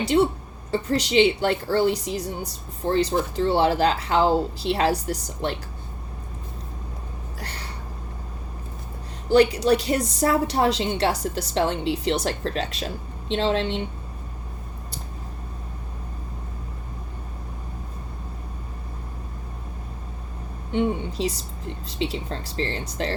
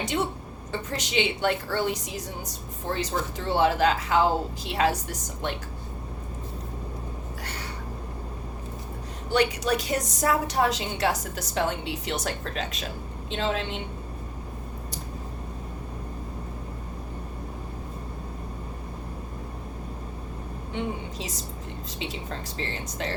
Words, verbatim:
I do appreciate, like, early seasons, before he's worked through a lot of that, how he has this, like, like, like his sabotaging Gus at the spelling bee feels like projection. You know what I mean? Mm, he's speaking from experience there.